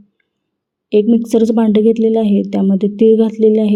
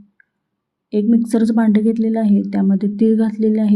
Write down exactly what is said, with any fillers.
एक मिक्सरचं भांडं घेतलेलं आहे, त्यामध्ये तीळ घातलेले आहे.